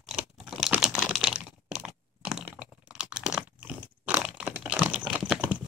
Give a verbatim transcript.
(no speech)